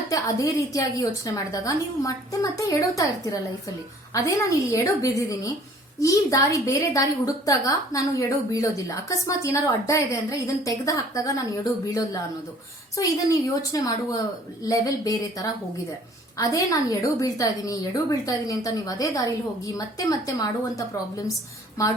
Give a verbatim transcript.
ಮತ್ತೆ ಅದೇ ರೀತಿಯಾಗಿ ಯೋಚನೆ ಮಾಡಿದಾಗ ನೀವು ಮತ್ತೆ ಮತ್ತೆ ಎಡೋತಾ ಇರ್ತೀರ ಲೈಫಲ್ಲಿ. ಅದೇ ನಾನು ಇಲ್ಲಿ ಎಡೋ ಬಿದ್ದಿದ್ದೀನಿ, ಈ ದಾರಿ ಬೇರೆ ದಾರಿ ಹುಡುಕ್ದಾಗ ನಾನು ಎಡೋ ಬೀಳೋದಿಲ್ಲ. ಅಕಸ್ಮಾತ್ ಏನಾದ್ರು ಅಡ್ಡ ಇದೆ ಅಂದ್ರೆ ಇದನ್ನ ತೆಗೆದು ಹಾಕಿದಾಗ ನಾನು ಎಡೋ ಬೀಳೋಲ್ಲ ಅನ್ನೋದು. ಸೊ ಇದನ್ನ ನೀವು ಯೋಚನೆ ಮಾಡುವ ಲೆವೆಲ್ ಬೇರೆ ತರ ಹೋಗಿದೆ. ಅದೇ ನಾನು ಎಡೋ ಬೀಳ್ತಾ ಇದೀನಿ ಎಡೋ ಬೀಳ್ತಾ ಇದೀನಿ ಅಂತ ನೀವು ಅದೇ ದಾರಿಲಿ ಹೋಗಿ ಮತ್ತೆ ಮತ್ತೆ ಮಾಡುವಂತ ಪ್ರಾಬ್ಲಮ್ಸ್